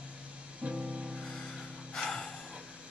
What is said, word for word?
(no speech)